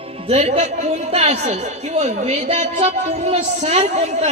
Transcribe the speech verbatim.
जर का कोणता असेल किंवा वेदाचा पूर्ण सार कोणता